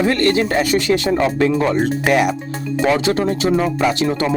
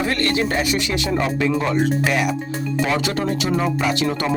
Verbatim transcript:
travel agent association of Bengal tap পর্যটনের জন্য প্রাচীনতম